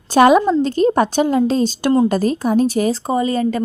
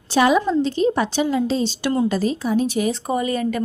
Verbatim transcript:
చాలా మందికి పచ్చళ్ళు అంటే ఇష్టం ఉంటుంది, కానీ చేసుకోవాలి అంటే